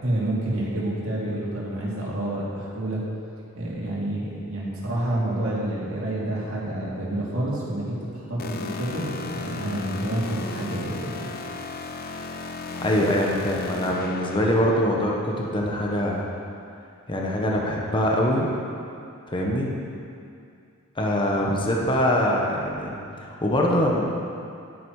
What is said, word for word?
آآ ممكن يعجبه كتاب يقول له طَب أنا عايز أقراه وأرجّحه لك. آآ يعني يعني بصراحة موضوع ال القراية ده حاجة جميلة خالص، وإنّك أنت تحتفظ بالكتب أنا موافق بحاجة زي كده. أيوه، أيوه أنا فاهم. أنا بالنسبة لي برضه موضوع الكُتب ده أنا حاجة يعني حاجة أنا باحبها أوي، فاهمني؟ آآ بالذات بقى يعني وبرضه لم